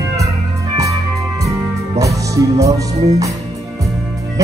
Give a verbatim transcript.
but she loves me